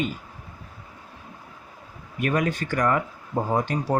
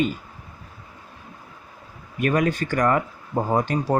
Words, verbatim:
ये वाली फ़िक्रात बहुत इम्पोर्टेंट